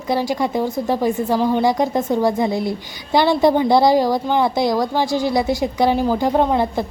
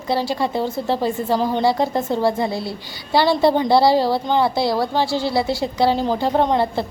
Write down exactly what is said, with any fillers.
शेतकऱ्यांच्या खात्यावर सुद्धा पैसे जमा होण्याकरता सुरुवात झालेली. त्यानंतर भंडारा, यवतमाळ. आता यवतमाळच्या जिल्ह्यातील शेतकऱ्यांनी मोठ्या प्रमाणात